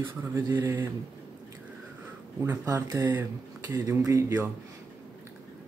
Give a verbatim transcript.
Vi farò vedere una parte che di un video